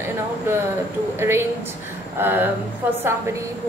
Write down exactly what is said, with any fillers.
you know, to, to arrange um, for somebody who